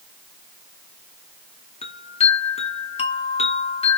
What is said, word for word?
(no speech)